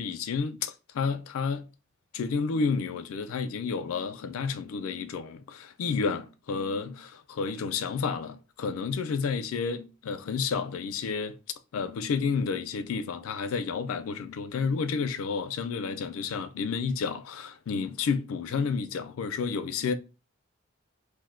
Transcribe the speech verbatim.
已经他他决定录用你，我觉得他已经有了很大程度的一种意愿和和一种想法了。可能就是在一些呃很小的一些呃不确定的一些地方，它还在摇摆过程中。但是如果这个时候相对来讲，就像临门一脚，你去补上那么一脚，或者说有一些